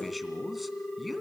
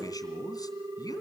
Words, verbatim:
visuals, you